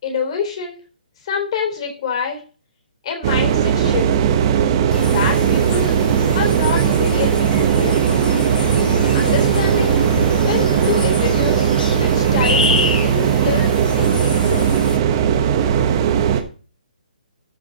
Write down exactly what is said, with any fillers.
Innovation sometimes requires a mindset shift that people are not really appreciating. Understanding when to introduce which type is still missing.